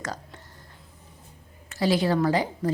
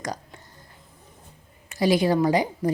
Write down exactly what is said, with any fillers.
അതിലേക്ക് നമ്മുടെ